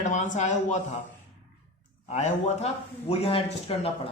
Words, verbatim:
Advance आया हुआ था आया हुआ था वो यहाँ एडजस्ट करना पड़ा।